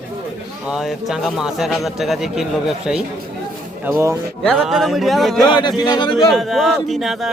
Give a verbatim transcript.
চাঙ্গা মাছ এক হাজার টাকা দিয়ে কিনলো ব্যবসায়ী এবং তিন হাজার